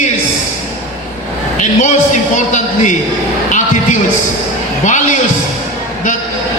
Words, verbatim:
And most importantly, attitudes, values that